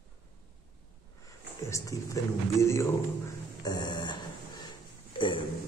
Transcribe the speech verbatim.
Estic fent un vídeo eh, eh,